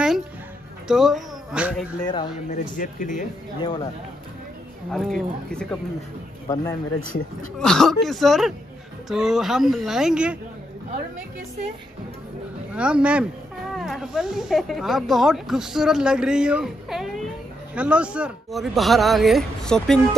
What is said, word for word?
तो मैं एक ले रहा हूँ मेरे जीएफ के लिए, ये वाला। कि, किसी को बनना है मेरा जीएफ। ओके सर, तो हम लाएंगे। और मैं कैसे? हाँ मैम, आप बहुत खूबसूरत लग रही हो। Hello sir. तो अभी बाहर आ गए शॉपिंग।